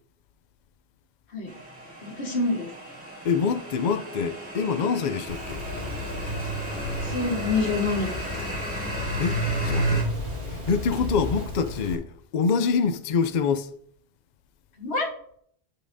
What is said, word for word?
はい、私もです。え、待って待って、今何歳でしたっけ？私にじゅうななです。え、ちょっと待って。え、ってことは僕たち同じ日に卒業してます。